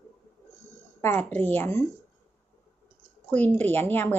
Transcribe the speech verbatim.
แปดเหรียญควีนเหรียญเนี่ยเหมือน